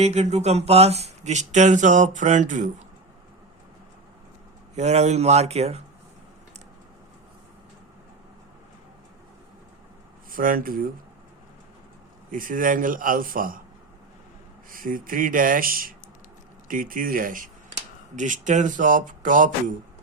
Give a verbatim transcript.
Take into compass distance of front view. Here I will mark here front view. This is angle alpha. C three dash T three dash. Distance of top view